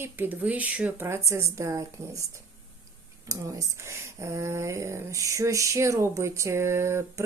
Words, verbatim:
і підвищує працездатність. Ось. Що ще робить